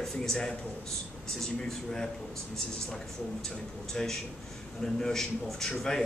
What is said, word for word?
The thing is airports. He says you move through airports, and he says it's like a form of teleportation and a notion of travail.